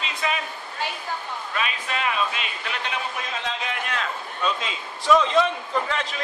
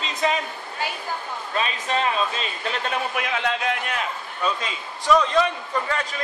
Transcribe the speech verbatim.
Pinsan? Raisa po. Raisa, okay. Dala-dala mo pa yung alaga niya. Okay. So, yun. Congratulations.